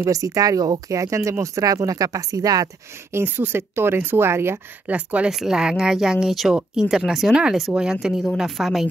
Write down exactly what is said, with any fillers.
universitario o que hayan demostrado una capacidad en su sector, en su área, las cuales la hayan hecho internacionales o hayan tenido una fama